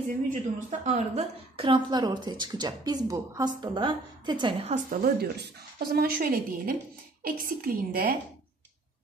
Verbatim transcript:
bizim vücudumuzda ağrılı kramplar ortaya çıkacak. Biz bu hastalığa tetani hastalığı diyoruz. O zaman şöyle diyelim. Eksikliğinde